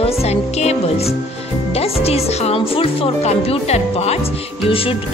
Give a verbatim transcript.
and cables. Dust is harmful for computer parts. You should